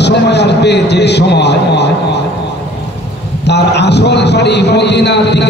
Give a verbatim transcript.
সময় আসবে যে সময় তার আসল বাড়ি মদিনার দিকে